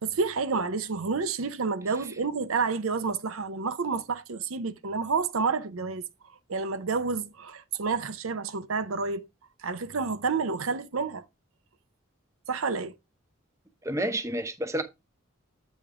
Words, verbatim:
بس في حاجه معلش، ما هو نور الشريف لما اتجوز امتى يتقال عليه جواز مصلحه؟ لما اخد مصلحتي واسيبك، انما هو استمر في الجواز. يعني لما اتجوز سمية الخشاب عشان بتاع الضرايب، على فكره ما هو كمل وخلف منها، صح ولا ايه؟ ماشي ماشي، بس انا